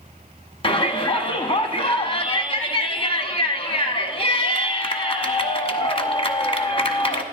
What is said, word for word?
(no speech)